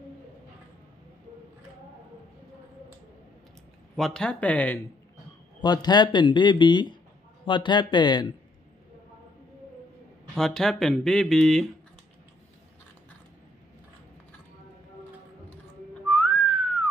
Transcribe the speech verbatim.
What happened? What happened, baby? What happened? What happened, baby?